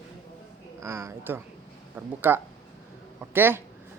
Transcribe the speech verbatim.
Nah, itu terbuka. Oke.